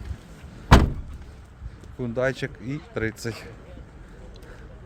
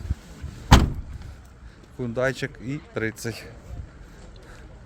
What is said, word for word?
Хундайчик і тридцять.